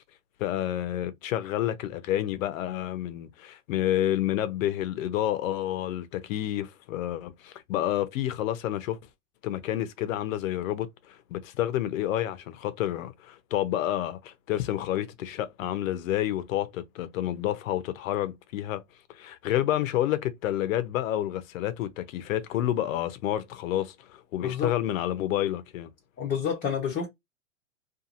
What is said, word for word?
فتشغل لك الأغاني بقى من من المنبه، الإضاءة، التكييف. آه، بقى في خلاص أنا شفت مكانس كده عاملة زي الروبوت، بتستخدم ال إيه آي عشان خاطر تقعد بقى ترسم خريطة الشقة عاملة ازاي، وتقعد تت- تنضفها وتتحرك فيها. غير بقى مش هقولك التلاجات بقى والغسالات والتكييفات، كله بقى سمارت خلاص، وبيشتغل بالظبط. من على موبايلك يعني. بالظبط انا بشوف